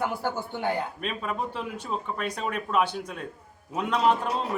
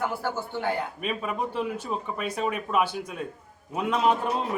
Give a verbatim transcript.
సంస్థకు వస్తున్నాయా? మేము ప్రభుత్వం నుంచి ఒక్క పైసా కూడా ఎప్పుడు ఆశించలేదు. మొన్న మాత్రము